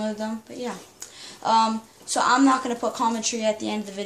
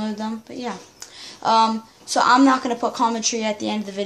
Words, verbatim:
them, but yeah. Um, so I'm not going to put commentary at the end of the video.